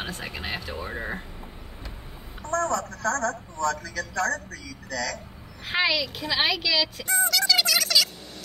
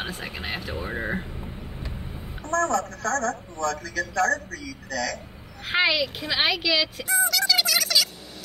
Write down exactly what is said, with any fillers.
On a second, I have to order. Hello, welcome to Starbucks. What can we get started for you today? Hi, can I get...